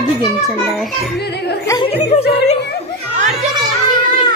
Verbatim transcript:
दिन चल रहा है।